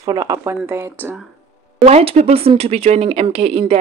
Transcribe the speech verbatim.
follow up on that. White people seem to be joining M K in their